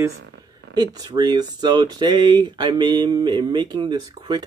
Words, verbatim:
It's Reese. So today I'm making this quick